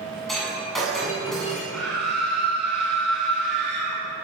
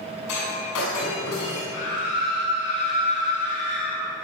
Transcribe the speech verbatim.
(no speech)